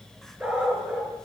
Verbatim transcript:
(no speech)